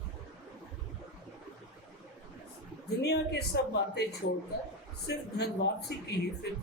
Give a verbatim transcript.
दुनिया की सब बातें छोड़कर सिर्फ घर वापसी की ही फिक्र